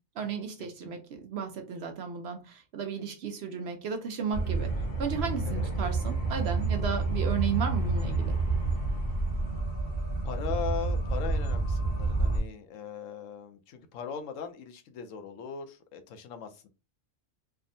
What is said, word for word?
Örneğin iş değiştirmek, bahsettin zaten bundan ya da bir ilişkiyi sürdürmek ya da taşınmak gibi. Önce hangisini tutarsın? Neden? Ya da bir örneğin var mı bununla ilgili? Para para en önemlisi bunların. Hani, emm, çünkü para olmadan ilişki de zor olur, e, taşınamazsın.